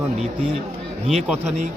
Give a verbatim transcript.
নীতি নিয়ে কথা নেই,